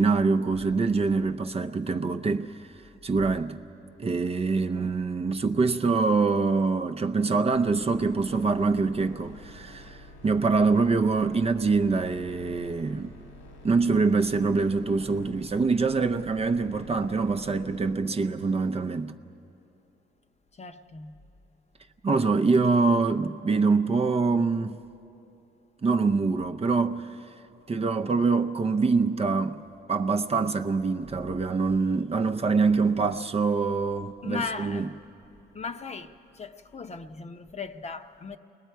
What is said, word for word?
o cose del genere per passare più tempo con te, sicuramente. E, mh, su questo ci ho pensato tanto e so che posso farlo anche perché ecco, ne ho parlato proprio con- in azienda e non ci dovrebbe essere problemi sotto questo punto di vista. Quindi già sarebbe un cambiamento importante, no? Passare più tempo insieme fondamentalmente. Certo. Non lo so, io vedo un po', mh, non un muro, però ti vedo proprio convinta, abbastanza convinta proprio a non, a non fare neanche un passo Ma, verso di me. ma sai, cioè, scusami, ti sembro fredda, a me